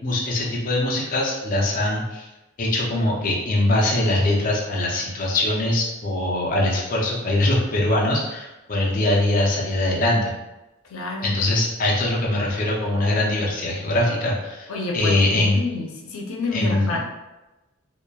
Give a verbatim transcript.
mus- ese tipo de músicas las han hecho como que en base de las letras a las situaciones o al esfuerzo que hay de los peruanos por el día a día salir adelante. Claro. Entonces, a esto es lo que me refiero con una gran diversidad geográfica. Oye, pues Eh, en, sí, sí, sí tienen verdad. en